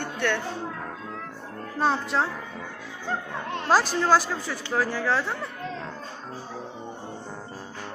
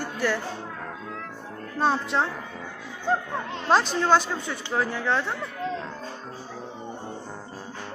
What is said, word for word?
Gitti. Ne yapacaksın? Bak şimdi başka bir çocukla oynuyor, gördün mü?